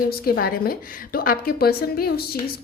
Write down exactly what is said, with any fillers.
उसके बारे में, तो आपके पर्सन भी उस चीज़